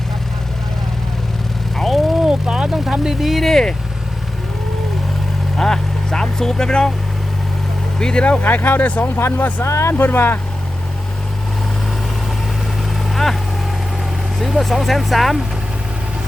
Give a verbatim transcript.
เอาป๋าต้องทำดีๆดิอ่ะสามสูบนะพี่น้องปีที่แล้วขายข้าวได้สองพันวาซานเพิ่นมาอ่ะซื้อมาสองแสนสาม